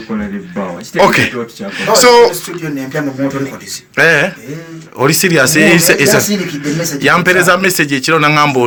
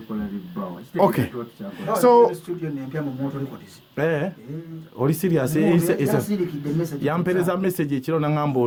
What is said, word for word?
Okay. So studio nempya no moto recordings. Eh. Oli serious. Yampereza message ekiro na ngambo